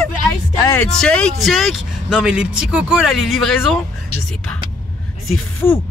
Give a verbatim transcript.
Allez, check, check. Non mais les petits cocos là, les livraisons, je sais pas. C'est fou.